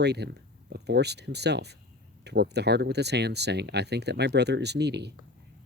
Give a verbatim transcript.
afraid him, but forced himself to work the harder with his hands, saying, I think that my brother is needy,